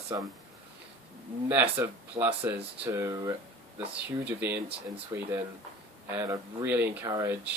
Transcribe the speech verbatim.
some massive pluses to this huge event in Sweden, and I'd really encourage